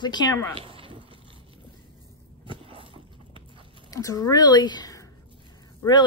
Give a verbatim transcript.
the camera. It's really, really